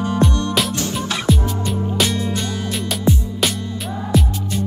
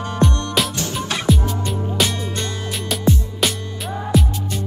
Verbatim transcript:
(no speech)